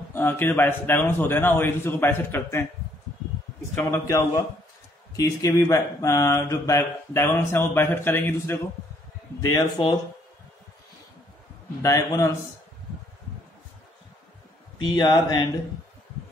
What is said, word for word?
के जो डायगोनल्स होते हैं ना वो एक दूसरे को बाइसेक्ट करते हैं। इसका मतलब क्या हुआ कि इसके भी जो डायगोनल्स हैं वो बाइसेक्ट करेंगे एक दूसरे को। Therefore diagonals P R and